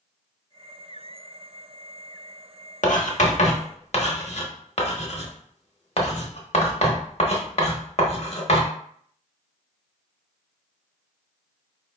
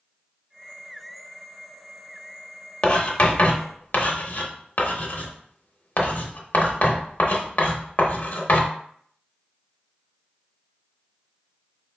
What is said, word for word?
(no speech)